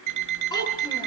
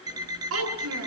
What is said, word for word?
Thank you.